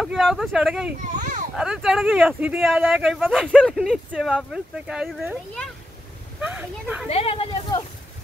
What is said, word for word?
यार तो चढ़ गई। अरे चढ़ गई, हंसी नहीं आ जाए कहीं पता चले नीचे वापस से कहीं दे। देखो